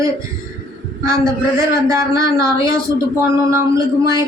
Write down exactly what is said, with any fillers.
அந்த பிரதர் வந்தாருன்னா நிறையா சுட்டு போடணும் நம்மளுக்கு